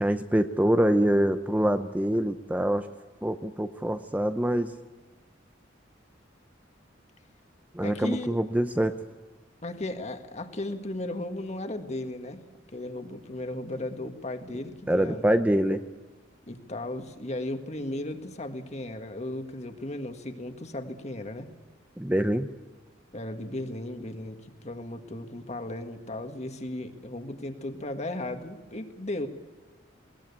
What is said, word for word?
a inspetora ia pro lado dele e tal. Acho que ficou um pouco forçado, mas, mas É acabou que o que, roubo deu certo. é que a- aquele primeiro roubo não era dele, né? Aquele roubo, o primeiro roubo era do pai dele que Era do tinha pai dele. e tal. E aí o primeiro tu sabe quem era. Eu, quer dizer, o primeiro não, o segundo tu sabe de quem era, né? Berlim. Era de Berlim, Berlim que programou tudo com Palermo e tal. E esse roubo tinha tudo pra dar errado. E deu.